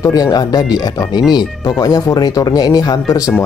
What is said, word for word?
yang ada di add-on ini. Pokoknya furniturnya ini hampir semua